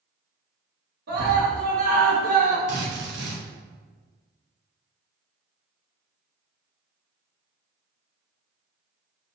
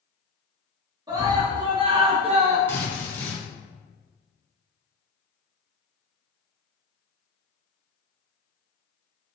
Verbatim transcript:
Astronauta!